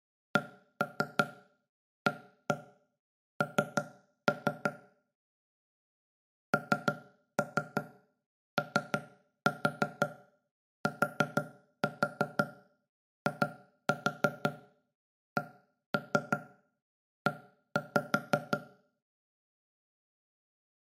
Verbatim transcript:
(no speech)